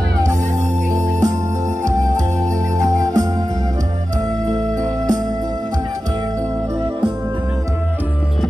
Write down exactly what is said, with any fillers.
(no speech)